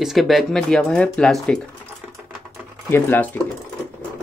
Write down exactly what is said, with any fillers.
इसके बैक में दिया हुआ है प्लास्टिक, ये प्लास्टिक है।